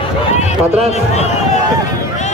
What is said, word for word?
Para atrás.